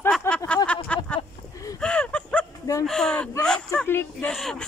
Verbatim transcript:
Don't forget to click the subscribe.